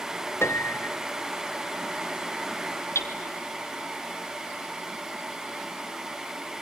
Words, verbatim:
(no speech)